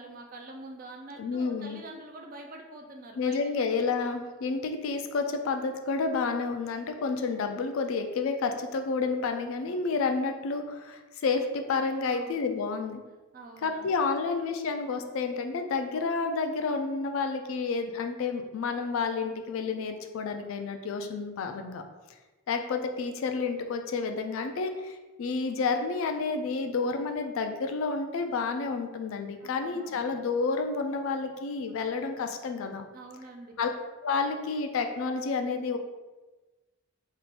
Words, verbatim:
మా కళ్ళ ముందు అన్నట్టు హ్మ్. తల్లిదండ్రులు కూడా భయపడిపోతున్నారు. నిజంగే. ఇలా బయటికెళ్ళినా ఇంటికి తీసుకొచ్చే పద్ధతి కూడా బానే ఉంది. అంటే కొంచెం డబ్బులు కొద్దిగా ఎక్కువే ఖర్చుతో కూడిన పని గాని మీరన్నట్లు సేఫ్టీ పరంగా అయితే ఇది బావుంది. కాపోతే అవునండి. ఆన్‌లైన్ విషయానికొస్తే ఏంటంటే దగ్గర దగ్గర ఉన్న వాళ్ళకి ఏద్ అంటే మనం వాళ్ళ ఇంటికి వెళ్లి నేర్చుకోవడానికైనా ట్యూషన్ పరంగా లేకపోతే టీచర్లు ఇంటికొచ్చే విధంగా అంటే ఈ జర్నీ అనేది దూరం అనేది దగ్గరలో ఉంటే బానే ఉంటుందండి. కానీ అవునండి. చాలా దూరం ఉన్న వాళ్ళకి వెళ్ళడం కష్టం కదా! అవునండి. అలాంటి వాళ్ళకి ఈ టెక్నాలజీ అనేది